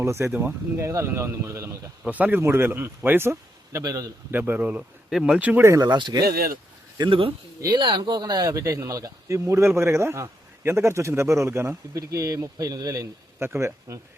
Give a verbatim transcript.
సేద్యమా ఉంది మూడు వేల ప్రస్తుతానికి ఇది మూడు వేలు వయసు డెబ్బై రోజులు డెబ్బై రోజులు ఏ మల్చింగ్ కూడా వేయాలి లాస్ట్ కి ఎందుకు ఇలా అనుకోకుండా పెట్టేసింది మళ్ళీ ఈ మూడు వేల పక్కనే కదా ఎంత ఖర్చు వచ్చింది డెబ్బై రోజులు గాను ఇప్పటికి ముప్పై ఎనిమిది వేలు అయింది తక్కువే